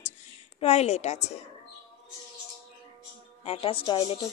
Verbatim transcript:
toilet আছে, attach টয়লেটও